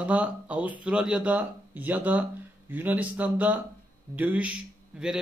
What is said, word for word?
Avustralya'da ya da Yunanistan'da dövüş verebilir.